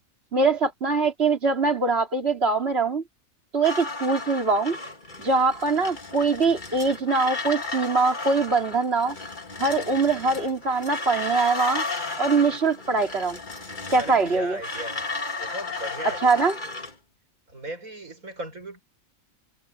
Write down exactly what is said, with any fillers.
मेरा सपना है कि जब मैं बुढ़ापे में गांव में रहूं तो एक स्कूल खुलवाऊं जहां पर ना कोई भी एज ना हो, कोई सीमा, कोई बंधन ना हो। हर उम्र हर इंसान ना पढ़ने आए वहां और निशुल्क पढ़ाई कराऊं। कैसा आइडिया बढ़िया ये? आइडिया। बहुत बढ़िया अच्छा है ना? आइडिया। मैं भी इसमें कंट्रीब्यूट